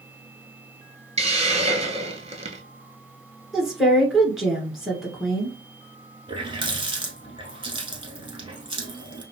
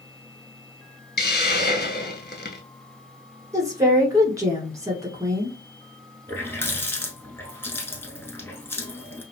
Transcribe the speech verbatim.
"It's very good jam," said the Queen.